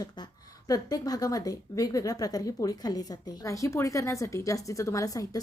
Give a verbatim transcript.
शकता. प्रत्येक भागामध्ये वेगवेगळ्या प्रकारे ही पोळी खाल्ली जाते. ही पोळी करण्यासाठी जास्तीचं तुम्हाला साहित्य